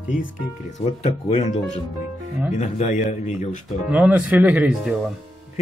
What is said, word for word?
Альматийский крест. Вот такой он должен быть. А? Иногда я видел, что... Но он из филигри сделан.